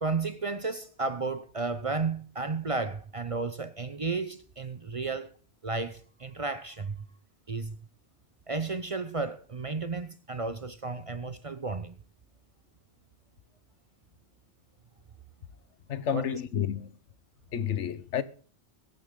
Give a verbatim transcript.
consequences about uh, when unplugged and also engaged in real life interaction is essential for maintenance and also strong emotional bonding. I What do you? completely agree. I